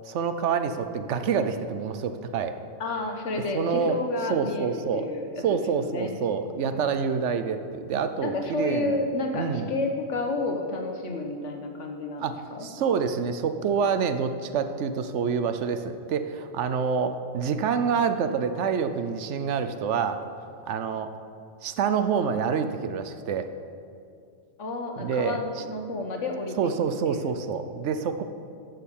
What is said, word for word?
その川に沿って崖ができててものすごく高い。ああ、それでそのそうそうそうそうそうそうそうやたら雄大でってで、あとなんかそういうなんか地形とかを楽しむみたいな感じなんですか？あ、そうですね。そこはね、どっちかっていうとそういう場所です。で、あの時間がある方で体力に自信がある人はあの下の方まで歩いていけるらしくて。ああ、川の方まで降りていく。そうそうそうそうそう。で、そこ